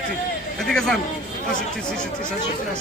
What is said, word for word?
এদিকে যান পঁয়ষট্টি ছেষট্টি সাতষট্টি